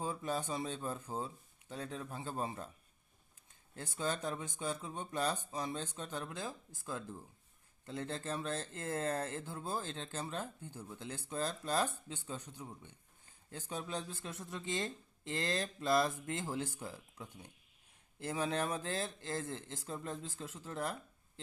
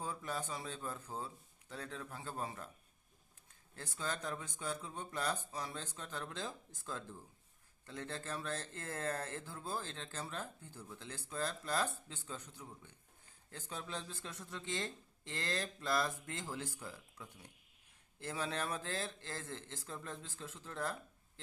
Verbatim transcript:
Four plus one by power four, তাহলে এটা ভাঙাবো আমরা এ স্কোয়ার, তার উপরে স্কোয়ার করবো, প্লাস ওয়ান বাই স্কোয়ার, তার উপরেও স্কোয়ার দেবো। তাহলে এটাকে আমরা এ ধরবো, এটাকে আমরা ভি ধরবো। তাহলে স্কোয়ার প্লাস বি স্কোয়ার সূত্র পড়বে। এ স্কোয়ার প্লাস বি স্কোয়ার সূত্র কি? এ প্লাস বি হোল স্কোয়ার। প্রথমে এ মানে আমাদের এই যে স্কোয়ার প্লাস বি স্কোয়ার সূত্রটা